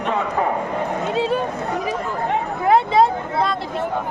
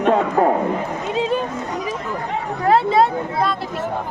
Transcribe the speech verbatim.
Ball.